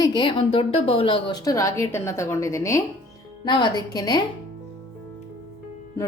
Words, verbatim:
ಹೀಗೆ ಒಂದು ದೊಡ್ಡ ಬೌಲ್ ಆಗುವಷ್ಟು ರಾಗಿ ಹಿಟ್ಟನ್ನು ತಗೊಂಡಿದ್ದೀನಿ. ನಾವು ಅದಕ್ಕೇ